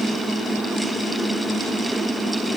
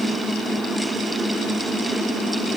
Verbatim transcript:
(no speech)